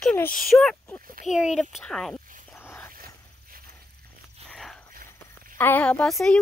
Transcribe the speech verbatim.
in a short period of time. I hope I'll see you